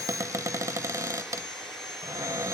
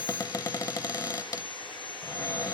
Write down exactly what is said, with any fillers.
(no speech)